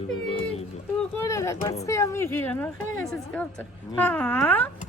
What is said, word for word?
Doe gewoon dat ik wat scherm hier, maar geen is het filter. Ah.